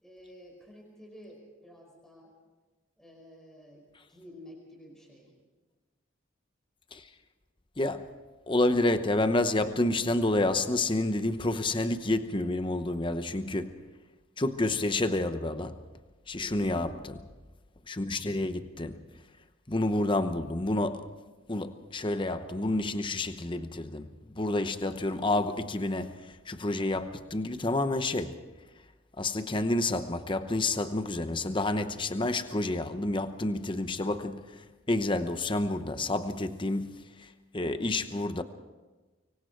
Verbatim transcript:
e, karakteri biraz da e, giyinmek gibi bir şey. Ya olabilir, evet. Ya ben biraz yaptığım işten dolayı aslında senin dediğin profesyonellik yetmiyor benim olduğum yerde. Çünkü çok gösterişe dayalı bir alan. İşte şunu yaptım. Şu müşteriye gittim. Bunu buradan buldum. Bunu ula- şöyle yaptım. Bunun işini şu şekilde bitirdim. Burada işte atıyorum A ekibine şu projeyi yaptım gibi tamamen şey. Aslında kendini satmak, yaptığın işi satmak üzerine. Mesela daha net işte ben şu projeyi aldım, yaptım, bitirdim. İşte bakın Excel dosyam burada. Submit ettiğim e, iş burada.